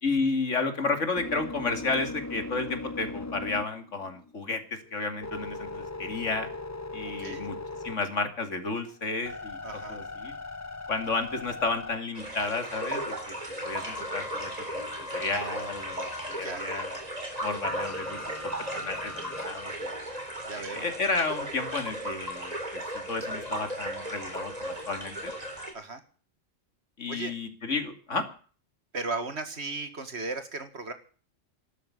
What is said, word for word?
Y a lo que me refiero de que era un comercial es de que todo el tiempo te bombardeaban con juguetes que obviamente uno en ese entonces quería, y Okey. muchísimas marcas de dulces y cosas Ajá. así, cuando antes no estaban tan limitadas, ¿sabes? De que te podías encontrar juguetes de dulce cereal, o que había bombardeos de dulces con personajes animados y así. Ya E veo. era un tiempo en el que, pues, todo eso no estaba tan regulado como actualmente. Ajá. Oye Y te digo ¿ajá? pero, ¿aún así consideras que era un programa?